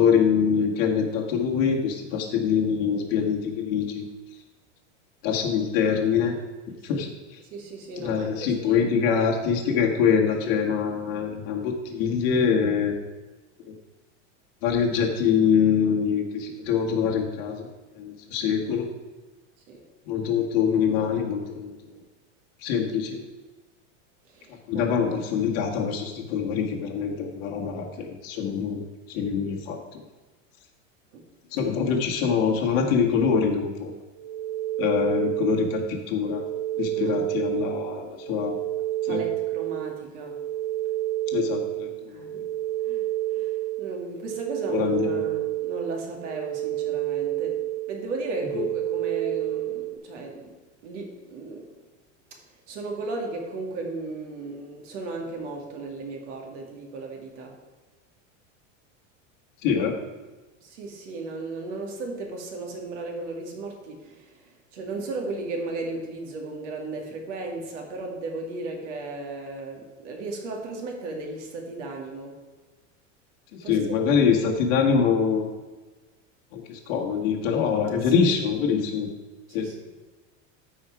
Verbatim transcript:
che ha inventato lui, questi pastellini sbiaditi grigi, passami il termine. Sì, sì, sì, no. eh, sì, poetica artistica è quella, cioè ma, a bottiglie, vari oggetti che si potevano trovare in casa nell'inizio secolo, sì. molto molto minimali, molto, molto semplici, a cui davano profondità verso questi colori che veramente è una roba che solo lui, solo lui ha fatto. Sono proprio, ci sono, sono nati dei colori dopo, eh, colori per pittura, ispirati alla sua palette cromatica. Esatto. No, questa cosa non, non la sapevo sinceramente. E devo dire che comunque come cioè, gli, sono colori che comunque mh, sono anche molto nelle mie corde, ti dico la verità. Sì, eh? Sì, sì, non, nonostante possano sembrare colori smorti, cioè non sono quelli che magari utilizzo con grande frequenza, però devo dire che riescono a trasmettere degli stati d'animo. Sì, sì, magari stati d'animo anche scomodi, però è verissimo, verissimo. Sì, sì.